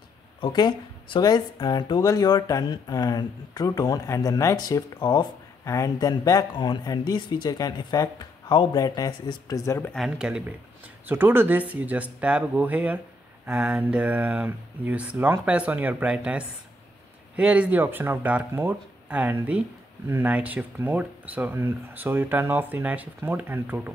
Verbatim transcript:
Okay, so guys, uh, toggle your turn uh, true tone and the night shift off and then back on, and this feature can affect how brightness is preserved and calibrate. So to do this, you just tab go here and uh, use long press on your brightness. Here is the option of dark mode and the night shift mode. So so you turn off the night shift mode and true tone.